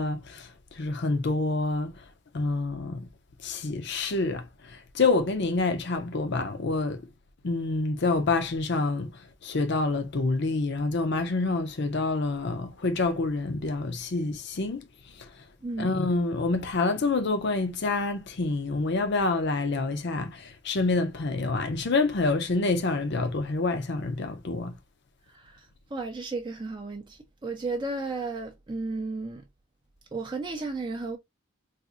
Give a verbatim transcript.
就是很多嗯启示啊。其实我跟你应该也差不多吧，我嗯在我爸身上学到了独立，然后在我妈身上学到了会照顾人，比较细心。嗯, 嗯我们谈了这么多关于家庭，我们要不要来聊一下身边的朋友啊？你身边朋友是内向人比较多还是外向人比较多啊？哇，这是一个很好问题。我觉得嗯我和内向的人和